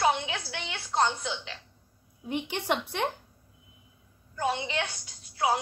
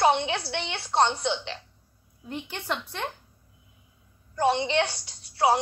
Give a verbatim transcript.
Strongest days कौन से होते हैं? वीक के सबसे स्ट्रॉन्गेस्ट स्ट्रॉन्ग